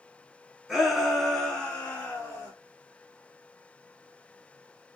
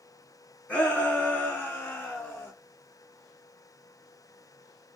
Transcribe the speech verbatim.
(no speech)